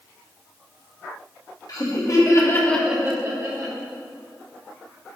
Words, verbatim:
(no speech)